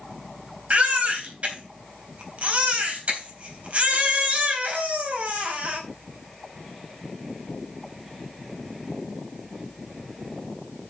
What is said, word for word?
(no speech)